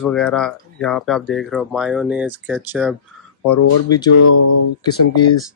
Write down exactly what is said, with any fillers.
वगैरह यहाँ पे आप देख रहे हो, मायोनेज, केचप और और भी जो किस्म की